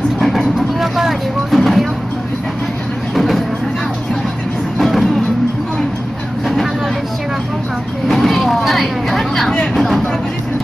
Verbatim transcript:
今からに号線よ。あの列車が今回来る。